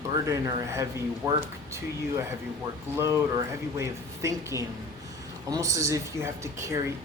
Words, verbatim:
burden or a heavy work to you, a heavy workload or a heavy way of thinking, almost as if you have to carry